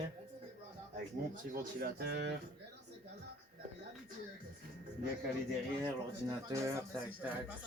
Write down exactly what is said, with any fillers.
avec mon petit ventilateur. Bien calé derrière l'ordinateur, tac tac.